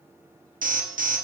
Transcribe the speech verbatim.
(no speech)